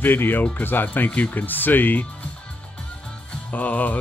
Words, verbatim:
video because I think you can see. Uh,